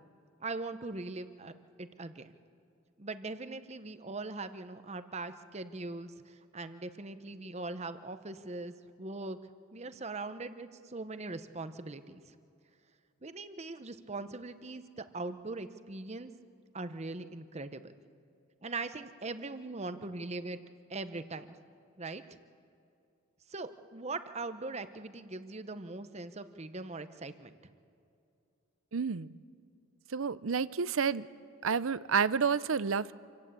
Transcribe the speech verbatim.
I want to relive uh, it again. But definitely we all have, you know, our packed schedules, and definitely we all have offices, work. We are surrounded with so many responsibilities. Within these responsibilities, the outdoor experience are really incredible. And I think everyone want to relive it every time, right? So, what outdoor activity gives you the most sense of freedom or excitement? Mm. So, like you said, I would I would also love